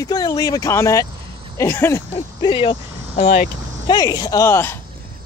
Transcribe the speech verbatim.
He's going to leave a comment in the video. I'm like, hey, uh,